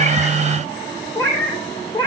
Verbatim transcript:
(no speech)